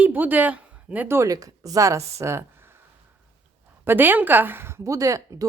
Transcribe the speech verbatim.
Який буде недолік зараз? пі ді ем-ка буде до